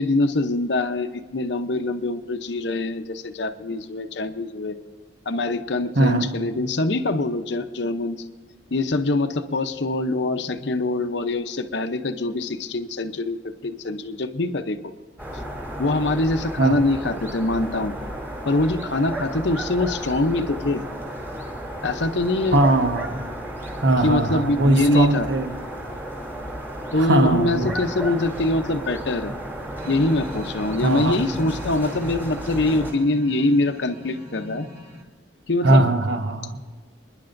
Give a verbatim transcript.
दिनों से जिंदा है, इतने लंबे लंबे उम्र जी रहे हैं, जैसे जापानीज हुए, चाइनीज हुए, अमेरिकन, फ्रेंच, हाँ कैनेडियन, सभी का बोलो, जर्मन, ये सब जो मतलब first world war, second world war या उससे पहले का जो भी सिक्सटीन सेंचुरी, फिफ्टीन सेंचुरी, जब भी का देखो, वो हमारे जैसा खाना हाँ नहीं खाते थे, मानता हूँ। पर वो जो खाना खाते थे उससे वो स्ट्रांग भी तो थे। ऐसा तो नहीं है हाँ हाँ कि हाँ हाँ, मतलब वो ये नहीं था। स्ट्रांग थे। तो हम हाँ ऐसे कैसे बोल सकते हैं कि मतलब बेटर है? यही मैं पूछ रहा हूँ, या मैं यही हाँ सोचता हूँ, मतलब मेरा मतलब यही ओपिनियन, यही मेरा कन्फ्लिक्ट कर रहा है कि हाँ मतलब हाँ हाँ हाँ